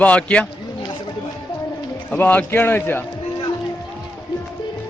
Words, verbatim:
ബാക്കിയാ ബാക്കിയാണോ വെച്ചാ